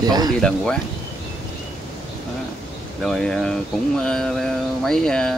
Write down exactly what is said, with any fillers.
yeah. Phố đi đàng quán. Rồi cũng mấy